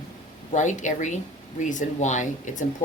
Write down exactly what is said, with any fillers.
write every reason why it's important.